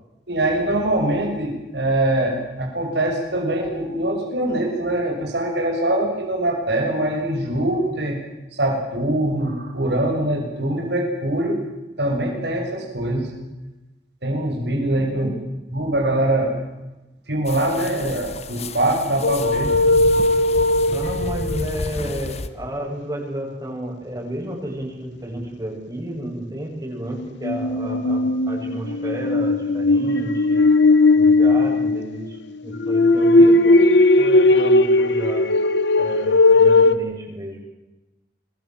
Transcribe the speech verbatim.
E aí, normalmente, é, acontece também em outros planetas, né? Eu pensava que era só aqui no- na Terra, mas em Júpiter, Saturno, Urano, Netuno e Mercúrio também tem essas coisas. Tem uns vídeos aí que o Google, a galera filma lá, né? O espaço, dá pra ver. Não, mas é, a visualização é a mesma que a gente, que a gente vê aqui, não tem aquele lance que a, a, a atmosfera é diferente, os gases, eles influenciam isso, ou é uma coisa é, independente mesmo?